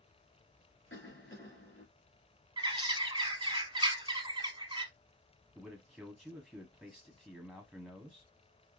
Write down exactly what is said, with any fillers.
Would it have killed you if you had placed it to your mouth or nose?